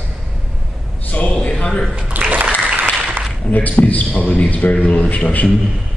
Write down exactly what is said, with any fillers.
Soul eight hundred. Our next piece probably needs very little introduction.